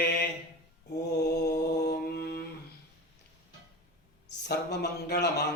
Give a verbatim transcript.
ஓம் சர்வமங்களமாங்